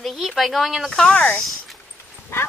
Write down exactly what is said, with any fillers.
the heat by going in the car.